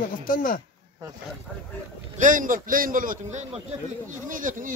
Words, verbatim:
कस्तनमा लेन बल प्लेन बल तिमी लेन बल एक मिनट एक मिनट